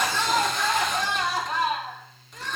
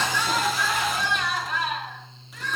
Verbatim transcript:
(no speech)